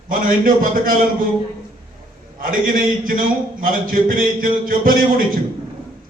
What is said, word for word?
మనం ఎన్నో పథకాలను అడిగిన ఇచ్చినాం, మనం చెప్పిన ఇచ్చినాం, చెప్పని కూడా ఇచ్చినాం.